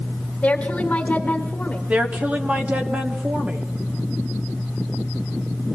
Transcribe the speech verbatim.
They're killing my dead men for me. They're killing my dead men for me.